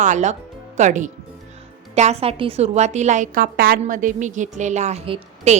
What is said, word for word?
पालक कढी. त्यासाठी सुरुवातीला एका पॅनमध्ये मी घेतलेलं आहे तेल.